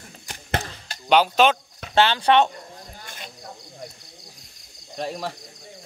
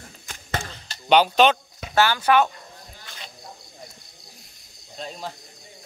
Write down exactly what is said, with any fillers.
Bóng tốt tám sáu. Đấy mà